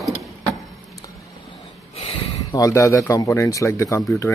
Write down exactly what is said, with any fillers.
all the other components like the computer